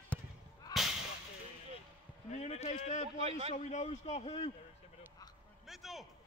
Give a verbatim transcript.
Communicate there, boys, so we know who's got who. Middle!